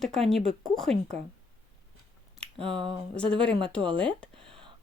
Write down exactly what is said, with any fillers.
така ніби кухонька, за дверима туалет,